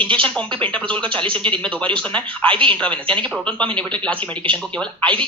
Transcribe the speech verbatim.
Injection form पे pantoprazole का चालीस एमजी दिन में दो बार यूज करना है। आईवी इंट्रावेनस यानी कि प्रोटॉन पंप इनहिबिटर क्लास की मेडिकेशन को केवल आईवी